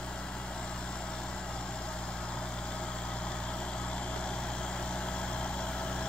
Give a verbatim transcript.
(no speech)